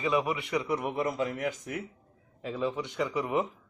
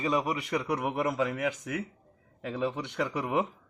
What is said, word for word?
এগুলো পরিষ্কার করব, গরম পানি নিয়ে আসছি, এগুলো পরিষ্কার করব।